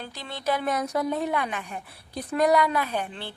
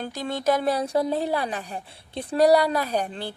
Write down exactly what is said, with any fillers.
centimetre में answer नहीं लाना है, किस में लाना है, मीटर